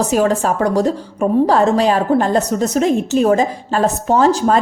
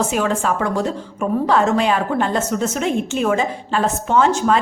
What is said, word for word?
தோசையோடு சாப்பிடும்போது ரொம்ப அருமையாக இருக்கும். நல்ல சுட சுட இட்லியோட நல்ல ஸ்பாஞ்ச் மாதிரி